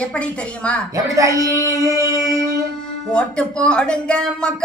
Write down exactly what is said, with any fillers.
எப்படி தெரியுமா? எப்படி தாயி? ஓட்டு போடுங்க மக்கள்.